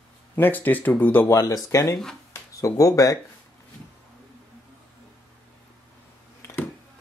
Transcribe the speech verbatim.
Next is to do the wireless scanning. So go back.